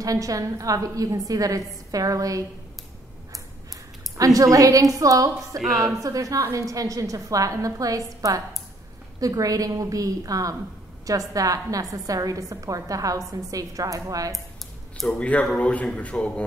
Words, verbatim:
tension. Uh, you can see that it's fairly undulating slopes, yeah. um, so there's not an intention to flatten the place, but the grading will be um, just that necessary to support the house and safe driveway. So we have erosion control going